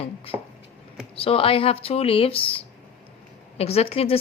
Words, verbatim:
So I have two leaves exactly the